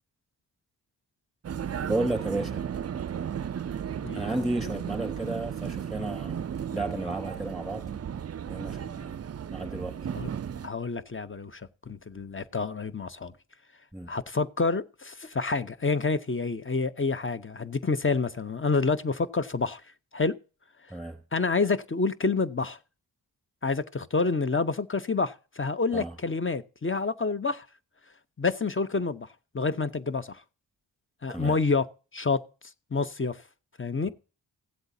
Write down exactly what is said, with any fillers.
بقول لك يا باشا، انا عندي شويه ملل كده، فشوف لنا لعبه نلعبها كده مع بعض. يلا عشان نعدي الوقت. هقول لك لعبة روشة كنت لعبتها قريب مع أصحابي. مم. هتفكر في حاجة أيا كانت هي أي أي أي حاجة. هديك مثال، مثلا أنا دلوقتي بفكر في بحر. حلو. تمام. أنا عايزك تقول كلمة بحر. عايزك تختار إن اللي أنا بفكر فيه بحر، فهقول لك اه. كلمات ليها علاقة بالبحر، بس مش هقول كلمة بحر لغاية ما أنت تجيبها صح. آه، تمام. مية، شط، مصيف، فاهمني؟